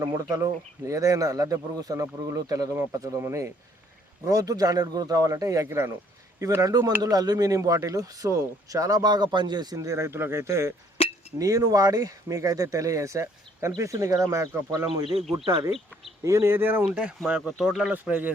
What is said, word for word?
ముడతలు ఏదైనా లద్దె పురుగు, సన్న పురుగులు, తెల్లదోమ, పచ్చదోమని గ్రోత్, జాయింట్ గ్రోత్ రావాలంటే ఎకిరాను. ఇవి రెండు మందులు అల్యూమినియం బాటిల్. సో చాలా బాగా పనిచేసింది రైతులకైతే. నేను వాడి మీకైతే తెలియజేసా. కనిపిస్తుంది కదా మా యొక్క పొలం, ఇది గుట్ట. అది నేను ఏదైనా ఉంటే మా యొక్క తోటలలో స్ప్రే చేసి